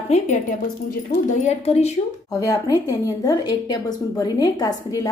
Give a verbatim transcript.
આપણે બે ટેબલસ્પૂન જેટલું દહીં એડ કરીશું। હવે આપણે તેની અંદર એક ટેબલસ્પૂન ભરીને કાશ્મીરી